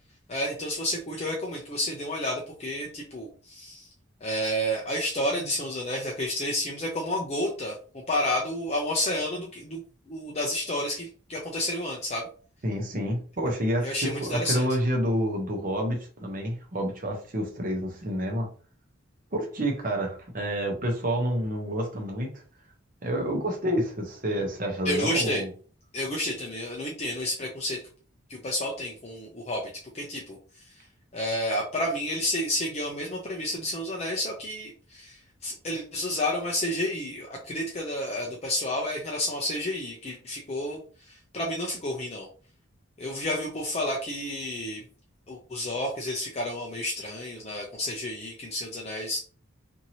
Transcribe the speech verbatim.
É, então, se você curte, eu recomendo que você dê uma olhada, porque, tipo, é, a história de Senhor dos Anéis, daqueles três filmes, é como uma gota comparado ao oceano do, que- do, o- das histórias que, que aconteceram antes, sabe? Sim, sim. Poxa, e Eu achei muito assistiu a interessante. trilogia do, do Hobbit também. Hobbit, eu assisti os três no cinema. Curti, cara. É, o pessoal não, não gosta muito. Eu, eu gostei. Você, você acha Eu legal? gostei. Ou... Eu gostei também. Eu não entendo esse preconceito que o pessoal tem com o Hobbit, porque, tipo, é, pra mim eles se- seguiam a mesma premissa do Senhor dos Anéis, só que eles usaram mais C G I. A crítica da- do pessoal é em relação ao C G I, que ficou. Pra mim não ficou ruim, não. Eu já vi o povo falar que o- os orcs eles ficaram meio estranhos, né, com C G I, que no Senhor dos Anéis.